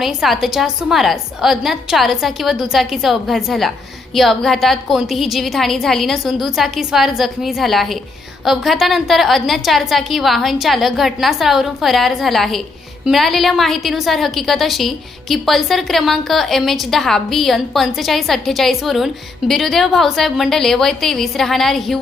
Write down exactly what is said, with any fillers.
सातच्या सुमारास अज्ञात चारचाकी व दुचाकीचा अपघात झाला। या अपघातात कोणतीही जीवितहानी झाली नसून दुचाकीस्वार जखमी झाला आहे। अपघातानंतर अज्ञात चारचाकी वाहन चालक घटनास्थळावरून फरार झाला आहे। मिळालेल्या माहितीनुसार हकीकत अशी की पल्सर क्रमांक एम एच दहा बी एन पंचेचाळीस अठ्ठेचाळीस वरून बिरुदेव भाऊसाहेब मंडले वय तेवीस राहणार